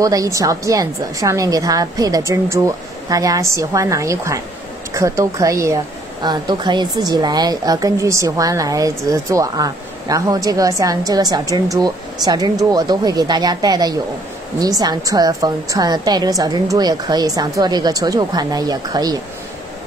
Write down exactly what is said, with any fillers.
的一条辫子，上面给它配的珍珠，大家喜欢哪一款，可都可以，呃，都可以自己来，呃，根据喜欢来呃做啊。然后这个像这个小珍珠，小珍珠我都会给大家带的有，你想穿缝穿戴这个小珍珠也可以，想做这个球球款的也可以。